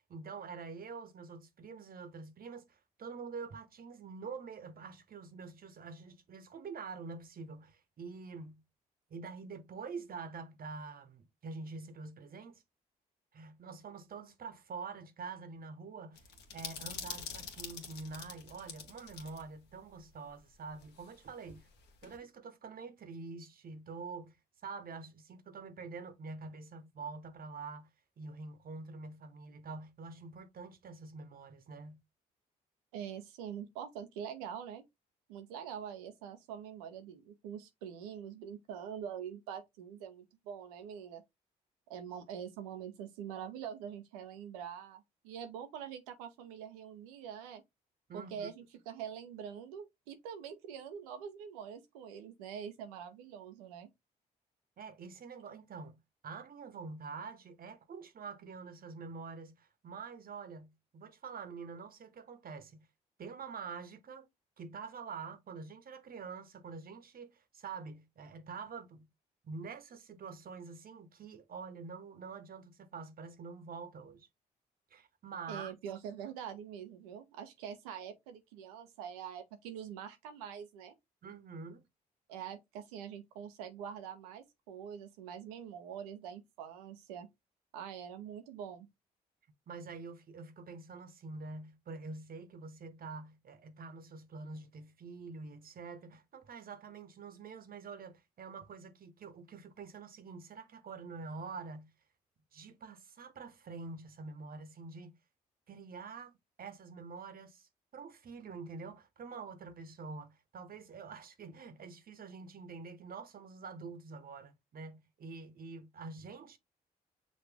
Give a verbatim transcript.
Então, era eu, os meus outros primos e as outras primas, todo mundo ganhou patins no me... Acho que os meus tios, a gente, eles combinaram, não é possível. E, e daí, depois da, da, da- que a gente recebeu os presentes, nós fomos todos para fora de casa, ali na rua, é, andar de patins, meninar. E, olha, uma memória tão gostosa, sabe? Como eu te falei, toda vez que eu tô ficando meio triste, tô, sabe, acho- sinto que eu tô me perdendo, minha cabeça volta para lá e eu reencontro minha família e tal. Eu acho importante ter essas memórias, né? É, sim, muito importante, que legal, né? Muito legal aí essa sua memória de, com os primos, brincando ali de patins, é muito bom, né, menina? É, mo- é, são momentos assim maravilhosos da gente relembrar. E é bom quando a gente tá com a família reunida, né? Porque aí a Uhum. gente fica relembrando e também criando novas memórias com eles, né? Isso é maravilhoso, né? É, esse negócio. Então, a minha vontade é continuar criando essas memórias, mas olha, vou te falar, menina, não sei o que acontece. Tem uma mágica que tava lá quando a gente era criança, quando a gente, sabe, é, tava nessas situações assim que, olha, não, não adianta o que você faça, parece que não volta hoje. É, Mas, pior que é verdade mesmo, viu? Acho que essa época de criança é a época que nos marca mais, né? uhum, É a época que assim, a gente consegue guardar mais coisas, assim, mais memórias da infância. Ah, era muito bom. mas aí eu, fi- eu fico pensando assim, né? Por- Eu sei que você tá, é, é, tá nos seus planos de ter filho e etcétera. Não tá exatamente nos meus, mas olha, é uma coisa que, que eu, o que eu fico pensando é o seguinte: será que agora não é hora de passar para frente essa memória, assim, de criar essas memórias para um filho, entendeu? Para uma outra pessoa. Talvez eu acho que é difícil a gente entender que nós somos os adultos agora, né? E, e a gente